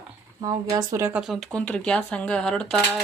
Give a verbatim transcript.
ನಾವು ಗ್ಯಾಸ್ ಸುರಿಯಾಕತ್ತಂತ ಕುಂತ್ರೆ ಗ್ಯಾಸ್ ಹಂಗೆ ಹರಡ್ತಾ